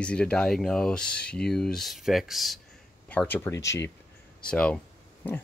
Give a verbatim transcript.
Easy to diagnose, use, fix. Parts are pretty cheap. So, yeah,